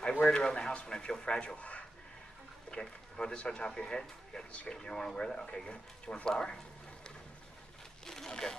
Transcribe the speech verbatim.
I wear it around the house when I feel fragile. Okay, put this on top of your head. You got this. You don't want to wear that? Okay, good. Do you want a flower? Okay.